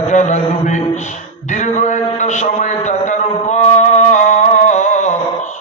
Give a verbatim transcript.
টাকা লাগবে। দীর্ঘ একটা সময় টাকার পর